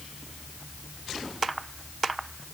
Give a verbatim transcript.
(no speech)